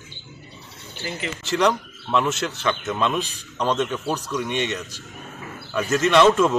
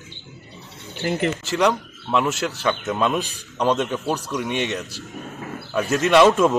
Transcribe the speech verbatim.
Thank you. ছিলাম মানুষের স্বার্থে, মানুষ আমাদেরকে ফোর্স করে নিয়ে গেছে, আর যেদিন আউট হবো